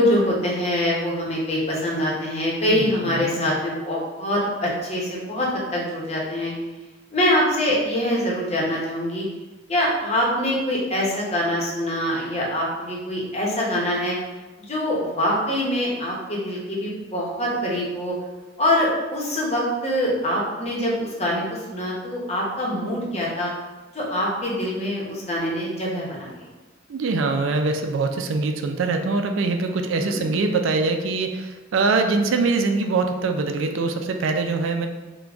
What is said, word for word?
जो होते हैं वो हमें बेपसंद आते हैं, कई हमारे साथ में बहुत अच्छे से बहुत हद तक जुड़ जाते हैं। मैं आपसे यह ज़रूर जानना चाहूँगी, क्या आपने कोई ऐसा गाना सुना या आपके लिए कोई ऐसा गाना है जो वाक़ई में आपके दिल के भी बहुत करीब हो और उस वक़्त आपने जब उस गाने को सुना तो आपका मूड क्या था, जो आपके दिल में उस गाने ने जगह बना ली? जी हाँ, मैं वैसे बहुत से संगीत सुनता रहता हूँ और अगर यहीं पे कुछ ऐसे संगीत बताए जाए कि अ, जिनसे मेरी ज़िंदगी बहुत हद तक बदल गई, तो सबसे पहले जो है मैं